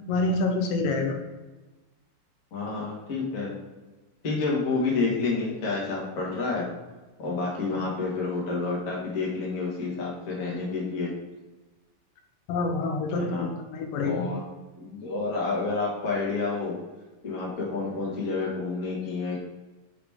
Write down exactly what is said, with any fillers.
तुम्हारे हिसाब से सही रहेगा? ठीक है, वो भी देख लेंगे क्या हिसाब पड़ रहा है। और बाकी वहां पे फिर होटल वगैरह भी देख लेंगे उसी हिसाब से रहने के लिए, हाँ हाँ, होटल है तो ना। बुक करना ही पड़ेगा। और और अगर आपको आइडिया हो कि वहाँ पे कौन कौन सी जगह घूमने की है,